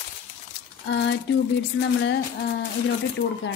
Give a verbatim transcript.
To beads നമ്മൾ ഇതിലോട്ട് ഇട്ട് കൊടുക്കുകയാണ്.